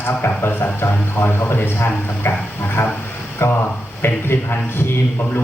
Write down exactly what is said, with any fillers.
ครับกับบริษัทจอห์นคอยคอร์ปอเรชั่นจำกัดนะครับก็เป็นผลิตภัณฑ์ครีมบำรุง